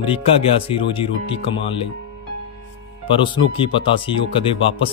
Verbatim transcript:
America ਗਿਆ ਸੀ ਰੋਜੀ ਰੋਟੀ ਕਮਾਉਣ ਲਈ, ਪਰ ਉਸਨੂੰ ਕੀ ਪਤਾ ਸੀ ਉਹ ਕਦੇ ਵਾਪਸ